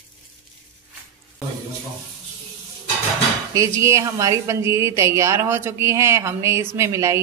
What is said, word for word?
लीजिए हमारी पंजीरी तैयार हो चुकी है। हमने इसमें मिलाई